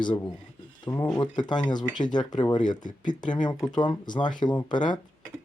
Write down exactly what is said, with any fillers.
забув. Тому от питання звучить, як приварити. Під прямим кутом з нахилом вперед